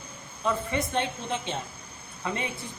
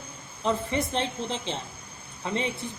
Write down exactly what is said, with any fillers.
और face light होता क्या है, हमें एक चीज़